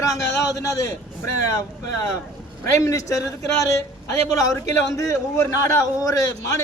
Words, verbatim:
அதாவது என்னது prime minister இருக்கிறாரு, அதே போல் அவர் கீழே வந்து ஒவ்வொரு நாடாக ஒவ்வொரு மாநில